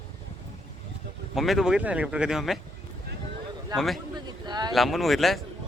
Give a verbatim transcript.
Mummy तू बघितलं helicopter कधी? Mummy mummy लांबून बघितलाय.